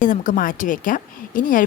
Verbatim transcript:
നമുക്ക് മാറ്റി വയ്ക്കാം. ഇനി ഞാൻ